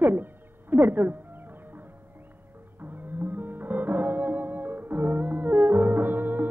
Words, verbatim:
ചെല്ലേ, ഇതെടുത്തോളൂ.